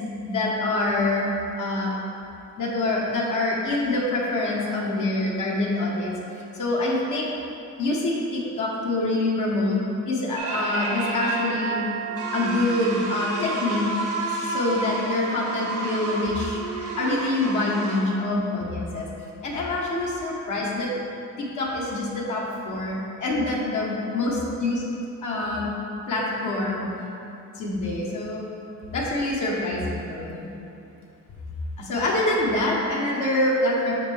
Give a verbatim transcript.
that are uh, that were that are in the preference of their target audience. So I think using TikTok to really promote is uh, is actually a good uh, technique so that your content will reach a really wide range of audiences. And I'm actually surprised that TikTok is just the top four and that the most used um, platform today. So that's really surprising for me. So other than that, another platform